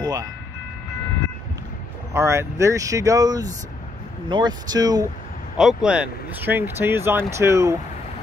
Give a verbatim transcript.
Wow. All right, there she goes north to Oakland. This train continues on to